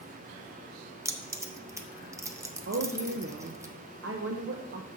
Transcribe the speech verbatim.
Oh dear no. I wonder what